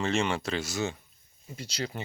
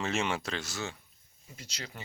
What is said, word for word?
міліметри з підшипником.